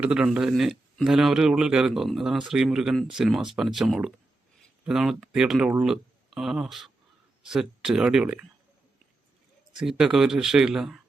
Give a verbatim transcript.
എടുത്തിട്ടുണ്ട്. ഇനി എന്തായാലും അവർ ഉള്ളിൽ കയറി തോന്നുന്നു. ഇതാണ് ശ്രീമുരുകൻ സിനിമാസ് പനച്ചമൂട്. ഇതാണ് തിയേറ്ററിൻ്റെ ഉള്ളിൽ. സെറ്റ് അടിപൊളി, സീറ്റൊക്കെ ഒരു രക്ഷയില്ല.